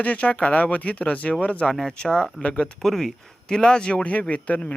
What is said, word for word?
रजेच्या कालावधीत रजेवर जाण्याच्या लगतपूर्वी तिला जेवढे वेतन